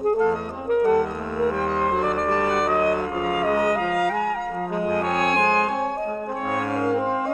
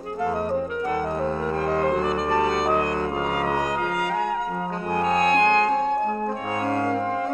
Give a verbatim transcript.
(no speech)